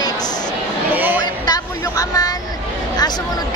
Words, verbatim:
Kung O F W ka man, uh, sumunod